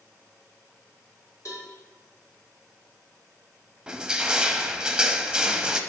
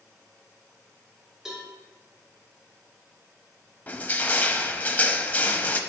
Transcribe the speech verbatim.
(no speech)